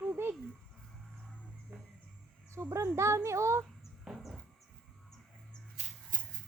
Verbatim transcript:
Tubig. Sobrang dami oh.